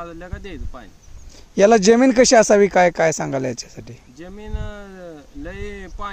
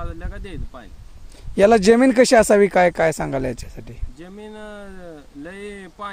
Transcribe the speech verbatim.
का द्यायचं पाणी. याला जमीन कशी असावी काय काय सांगाल याच्यासाठी? जमीन लय पाणी